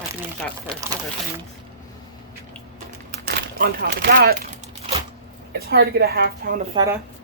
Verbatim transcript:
I can use that for other things. On top of that, it's hard to get a half pound of feta